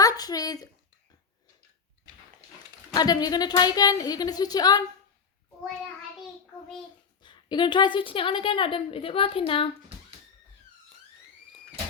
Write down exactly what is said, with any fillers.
Batteries. Adam, you're going to try again? Are you going to switch it on? You're going to try switching it on again, Adam? Is it working now?